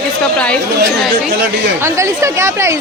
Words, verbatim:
इसका प्राइस पूछना है। अंकल इसका क्या प्राइस